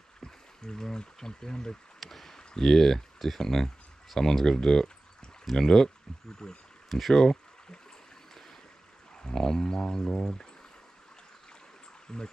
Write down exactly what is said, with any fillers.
You want to jump down, but... Yeah, definitely. Someone's got to do it. You gonna do it? You do it. You sure? Oh my god.